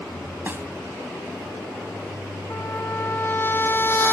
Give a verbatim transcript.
(no speech)